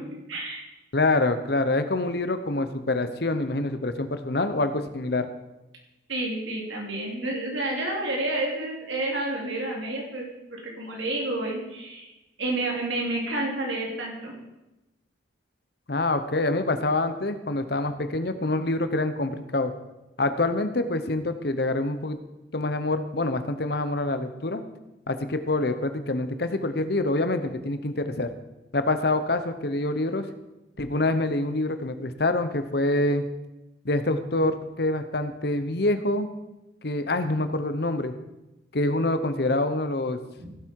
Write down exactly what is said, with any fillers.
Claro, claro, es como un libro como de superación, me imagino, superación personal o algo similar. Sí, sí, también. O sea, yo la mayoría de veces he dejado los libros a medias, pues, porque como le digo, eh, eh, me, me, me cansa leer tanto. Ah, ok, a mí me pasaba antes, cuando estaba más pequeño, con unos libros que eran complicados. Actualmente, pues siento que le agarré un poquito más de amor, bueno, bastante más amor a la lectura, así que puedo leer prácticamente casi cualquier libro, obviamente me tiene que interesar. Me ha pasado casos que he leído libros, tipo una vez me leí un libro que me prestaron, que fue de este autor que es bastante viejo, que, ay, no me acuerdo el nombre, que es uno considerado uno de los